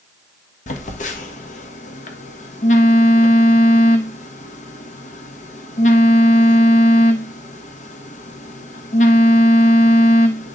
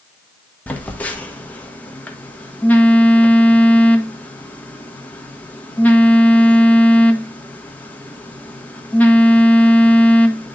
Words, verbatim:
(no speech)